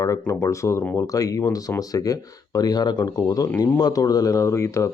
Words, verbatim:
ಪ್ರಾಡಕ್ಟ್ನ ಬಳಸೋದ್ರ ಮೂಲಕ ಈ ಒಂದು ಸಮಸ್ಯೆಗೆ ಪರಿಹಾರ ಕಂಡ್ಕೋಬೋದು. ನಿಮ್ಮ ತೋಟದಲ್ಲಿ ಏನಾದರೂ ಈ ಥರ